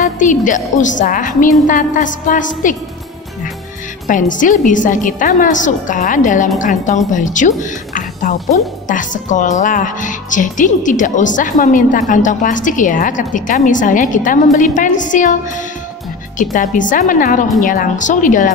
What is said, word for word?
tidak usah minta tas plastik. Nah, pensil bisa kita masukkan dalam kantong baju ataupun tas sekolah. Jadi tidak usah meminta kantong plastik ya ketika misalnya kita membeli pensil. Nah, kita bisa menaruhnya langsung di dalam